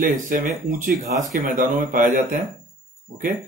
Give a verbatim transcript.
हिस्से में ऊंचे घास के मैदानों में पाए जाते हैं। ओके,